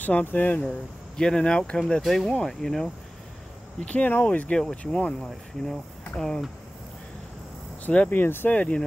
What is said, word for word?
something or get an outcome that they want, you know. You can't always get what you want in life, you know. Um, so that being said, you know,